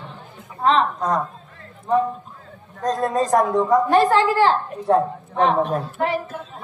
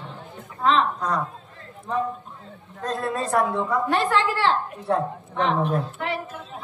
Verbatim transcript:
हा हा मग त्यातले नाही सांगू का? नाही सांगितलं ठीक आहे.